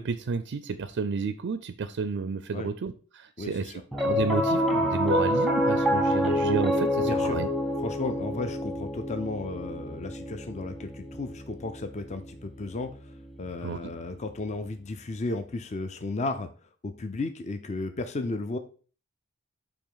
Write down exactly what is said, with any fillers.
médecins que si personne les écoute, si personne me me fait de Ouais. retour, Oui, c'est c'est sûr. démotivant, démoralisant presque, je dirais. Je dirais, en fait, ça Bien sert à sûr. rien. Franchement, en vrai, je comprends totalement, heu, la situation dans laquelle tu te trouves. Je comprends que ça peut être un petit peu pesant, Oui. heu, quand on a envie de diffuser en plus, heu, son art au public et que personne ne le voit.